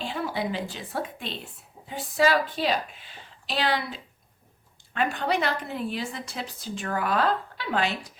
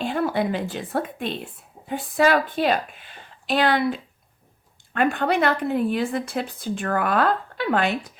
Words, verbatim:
animal images. Look at these. They're so cute. And I'm probably not going to use the tips to draw. I might.